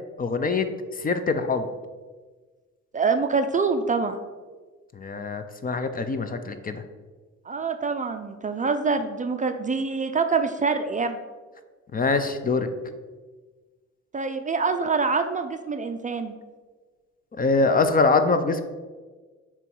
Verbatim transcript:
أغنية سيرة الحب. ام كلثوم طبعا. يا بتسمع حاجات قديمة شكلك كده. اه طبعا، انت بتهزر، دي, مك... دي كوكب الشرق يا ابني. ماشي دورك. طيب ايه اصغر عظمة في جسم الانسان؟ آه، أصغر عظمة في جسم